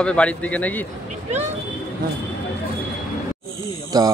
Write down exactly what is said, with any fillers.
হবে বাড়ির দিকে নাকি। তা